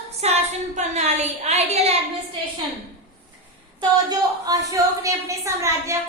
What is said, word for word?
शासन प्रणाली, ideal administration. तो जो अशोक ने अपने साम्राज्य